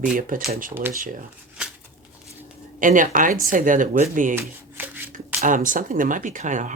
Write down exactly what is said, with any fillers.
be a potential issue. And I'd say that it would be um, something that might be kind of